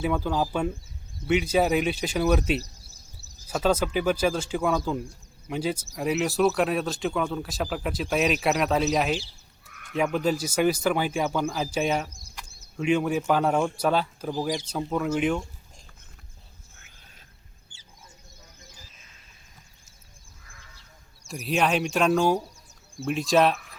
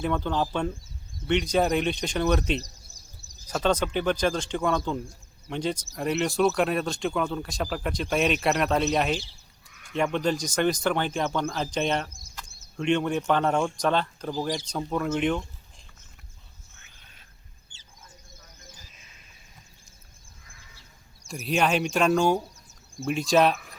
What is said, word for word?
माध्यमातून आपण बीडच्या रेल्वे स्टेशनवरती सतरा सप्टेंबरच्या दृष्टिकोनातून म्हणजेच रेल्वे सुरू करण्याच्या दृष्टिकोनातून कशा प्रकारची तयारी करण्यात आलेली आहे याबद्दलची सविस्तर माहिती आपण आजच्या या व्हिडिओमध्ये पाहणार आहोत। चला तर बघूयात संपूर्ण व्हिडिओ। तर ही आहे मित्रांनो बीडच्या